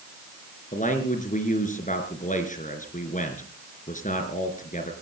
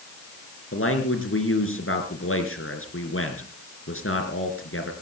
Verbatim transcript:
The language we used about the glacier as we went was not altogether